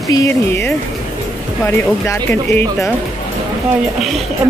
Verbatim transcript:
pier hier, waar je ook daar kunt eten. Waar je